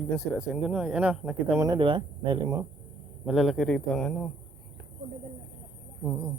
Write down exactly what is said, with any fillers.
Yung sira sa Indon, ay ano, nakita mo na, di ba? Naili mo? Malalaki rito ang ano. Mm-hmm.